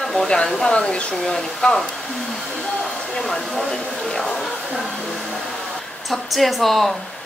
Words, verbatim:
머리 안 상하는 게 중요하니까 크림 많이 써드릴게요. 잡지에서